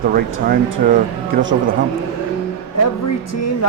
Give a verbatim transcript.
The right time to get us over the hump. Every team